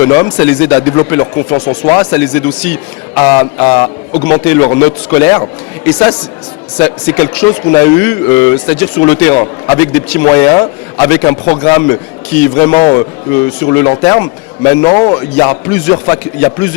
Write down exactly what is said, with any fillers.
Ça les aide à développer leur confiance en soi, ça les aide aussi à, à augmenter leurs notes scolaires. Et ça, c'est quelque chose qu'on a eu, euh, c'est-à-dire sur le terrain, avec des petits moyens, avec un programme qui est vraiment euh, sur le long terme. Maintenant, il y a plusieurs fac- il y a plusieurs